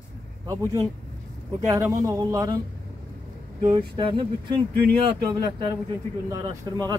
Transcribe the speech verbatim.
Ha, bugün bu qəhrəman oğulların döyüşlərini bütün dünya dövlətləri bugünkü gündə araşdırmağa